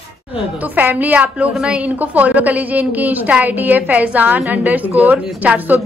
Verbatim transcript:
तो फैमिली आप लोग ना इनको फॉलो कर लीजिए, इनकी इंस्टा आई डी है फैजान अंडर स्कोर चार सौ